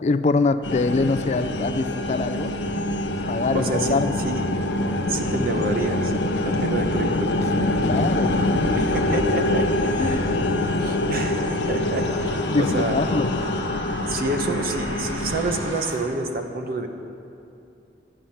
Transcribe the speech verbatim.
Ir por una tele, no sé, a, a disfrutar algo, pagar O sea, ese sí, cargo. sí, sí te demorarías la tarjeta de crédito. Claro, O sea, disfrutarlo. si eso, si, si sabes que vas a estar a punto de